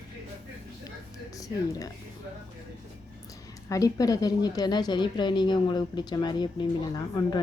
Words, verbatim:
சரி, அடிப்படை தெரிஞ்சிட்டேன்னா சரி. அப்புறம் நீங்கள் உங்களுக்கு பிடிச்ச மாதிரி எப்படின்னு பண்ணலாம். ஒன்று